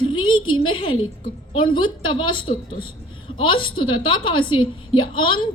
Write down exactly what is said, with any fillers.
riigimehelik on võtta vastutus, astuda tagasi ja anda